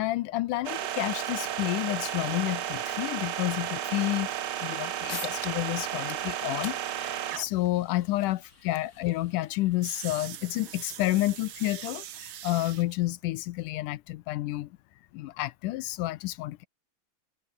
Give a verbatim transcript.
And I'm planning to catch this play that's running at Prithvi because the Prithvi, you know, play festival is currently on. So I thought of ca- you know catching this. Uh, it's an experimental theater, uh, which is basically enacted by new mm, actors. So I just want to